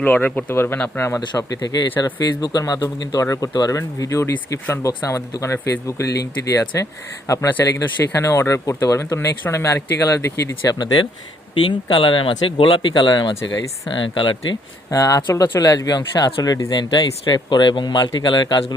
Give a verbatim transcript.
Order করতে পারবেন আপনারা আমাদের শপটি থেকে। এছাড়া ফেসবুকের মাধ্যমে কিন্তু অর্ডার করতে পারবেন। ভিডিও ডিসক্রিপশন বক্সে আমাদের দোকানের ফেসবুকের লিঙ্কটি দেওয়া আছে, আপনারা চাইলে কিন্তু সেখানেও অর্ডার করতে পারবেন। তো নেক্সট ওয়ান আমি আরেকটি কালার দেখিয়ে দিচ্ছি আপনাদের, পিঙ্ক কালারের মাঝে গোলাপি কালারের মাঝে গাইস কালারটি। আঁচলটা চলে আসবে অংশে, আঁচলের ডিজাইনটা স্ট্রাইপ করা এবং মাল্টি কালারের কাজগুলো